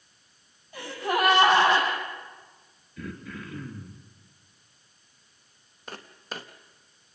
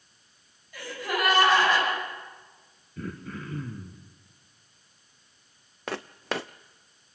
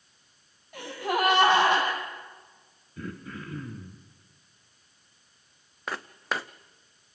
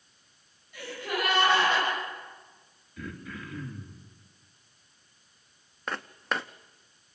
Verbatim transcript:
(no speech)